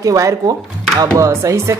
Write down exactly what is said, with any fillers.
के वायर को अब सही से